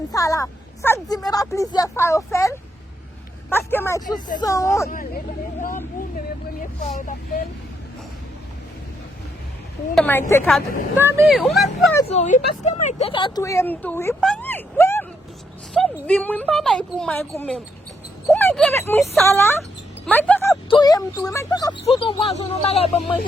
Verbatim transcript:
Ça là, ça dit mais pas plusieurs fois au fait. Parce que moi tout son. Moi te kat. Dami, ou même pas oui parce que moi te kat tout aime tout. Oui, pas oui. Sauf vie moi pas bail pour moi quand même. Pour moi que mettre moi ça là, moi te kat tout aime tout. Moi te kat photo voisin on bagarre pour manger.